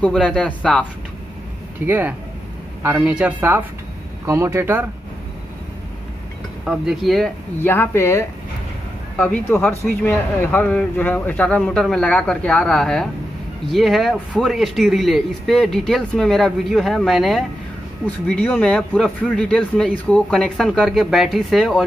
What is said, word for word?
को बोला जाता है शाफ्ट, ठीक है, आर्मेचर शाफ्ट, कम्यूटेटर। अब देखिए यहाँ पे अभी तो हर स्विच में, हर जो है स्टार्टर मोटर में लगा करके आ रहा है, ये है फोर एस टी रिले। इस पर डिटेल्स में मेरा वीडियो है, मैंने उस वीडियो में पूरा फुल डिटेल्स में इसको कनेक्शन करके बैटरी से और